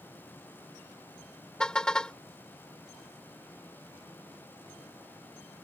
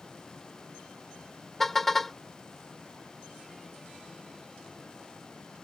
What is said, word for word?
(no speech)